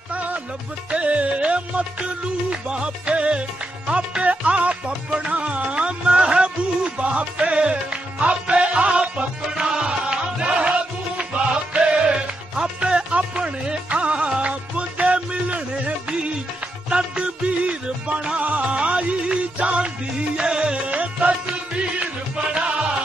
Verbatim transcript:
तालब ते मतलूबा पे आपे आप अपना महबूबा पे आपे आप अपना महबूबा पे आपे अपने आप दे मिलने दी तदबीर बनाई जांदी है तदबीर बना